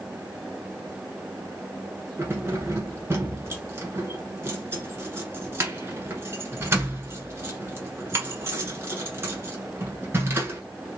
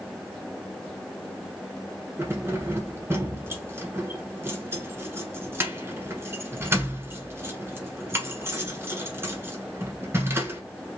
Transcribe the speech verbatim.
(no speech)